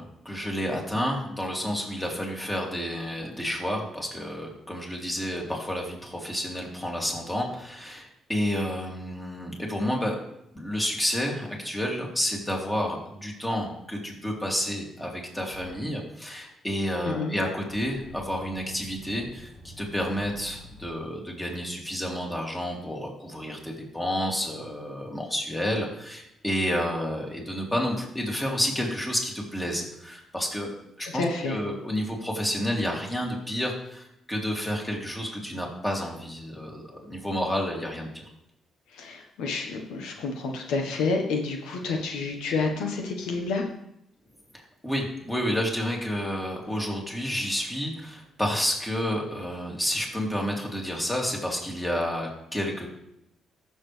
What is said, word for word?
que je l'ai atteint, dans le sens où il a fallu faire des des choix parce que, comme je le disais, parfois la vie professionnelle prend l'ascendant et hem et pour moi, bah, le succès actuel, c'est d'avoir du temps que tu peux passer avec ta famille et heu Mmh et mh. à côté, avoir une activité qui te permette de de gagner suffisamment d'argent pour couvrir tes dépenses, heu, mensuelles et heu et de ne pas non plus et de faire aussi quelque chose qui te plaise. Parce que je Tout pense à fait. qu'au niveau professionnel, il y a rien de pire que de faire quelque chose que tu n'as pas envie, heu, niveau moral, il y a rien de pire. Oui, je je comprends tout à fait et du coup, toi, tu tu as atteint cet équilibre-là? Oui, oui, oui, là, je dirais qu'aujourd'hui, j'y suis parce que, heu, si je peux me permettre de dire ça, c'est parce qu'il y a quelques